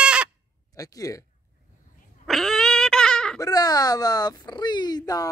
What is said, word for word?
Aqui é. Brava, Frida!